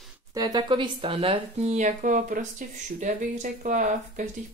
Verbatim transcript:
To je takový standardní, jako prostě všude bych řekla, v každých